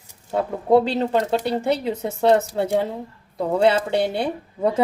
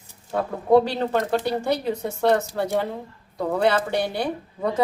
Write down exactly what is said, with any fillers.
તો આપણું કોબીનું પણ કટિંગ થઈ ગયું છે સરસ મજાનું. તો હવે આપણે એને વઘાર